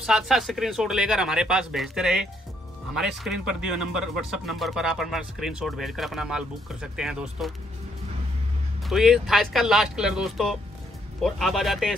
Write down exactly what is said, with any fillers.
साथ साथ स्क्रीनशॉट लेकर हमारे पास भेजते रहे। हमारे स्क्रीन पर दिए नंबर व्हाट्सएप नंबर पर आप हमारा स्क्रीनशॉट भेजकर अपना माल बुक कर सकते हैं दोस्तों। तो ये था इसका लास्ट कलर दोस्तों। और अब आ जाते हैं